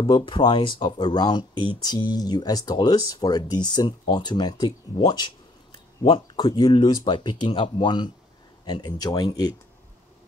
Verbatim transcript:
price of around eighty U S dollars for a decent automatic watch. What could you lose by picking up one and enjoying it?